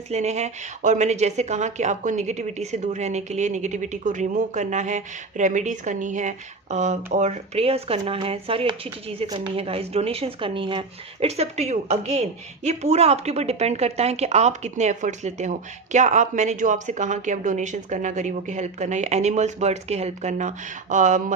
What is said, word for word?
लेने हैं। और मैंने जैसे कहा कि आपको निगेटिविटी से दूर रहने के लिए निगेटिविटी को रिमूव करना है, रेमेडीज़ करनी है और प्रेयर्स करना है, सारी अच्छी अच्छी चीज़ें करनी है गाइस, डोनेशंस करनी है। It's up to you. Again ये पूरा आपके ऊपर डिपेंड करता है कि आप कितने एफर्ट्स लेते हो। क्या आप, मैंने जो आपसे कहा कि आप डोनेशंस करना, गरीबों की हेल्प करना या एनिमल्स बर्ड्स की हेल्प करना,